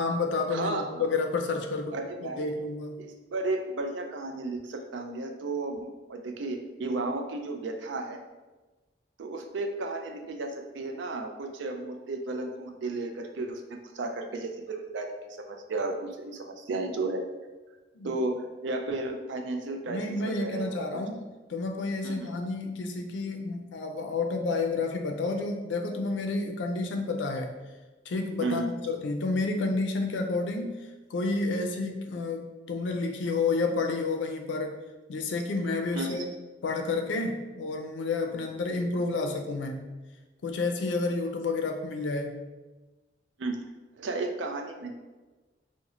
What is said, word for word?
नाम बता दो, मैं हाँ वगैरह पर सर्च कर अरे लूंगा, मैं देख लूंगा। इस पर एक बढ़िया कहानी लिख सकता हूँ। यह तो देखिए युवाओं की जो व्यथा है, तो उस पे एक कहानी लिखी जा सकती है ना। कुछ मुद्दे, ज्वलंत मुद्दे लेकर के उसमें घुसा करके, जैसे बेरोजगारी की समस्या और दूसरी समस्याएं जो है, तो या फिर फाइनेंशियल नहीं, क्राइसिस मैं ये कहना वगैरह। चाह रहा हूँ, तुम्हें कोई ऐसी हम्म कहानी किसी की ऑटोबायोग्राफी बताओ जो, देखो तुम्हें मेरी कंडीशन पता है, ठीक, बताना हम्म चाहती है तो मेरी कंडीशन के अकॉर्डिंग कोई ऐसी अ, तुमने लिखी हो या पढ़ी हो कहीं पर, जिससे कि मैं भी उसे हम्म पढ़ करके और मुझे अपने अंदर इम्प्रूव ला सकूं मैं, कुछ ऐसी अगर यूट्यूब वगैरह पे मिल जाए। हम्म। अच्छा, एक कहानी में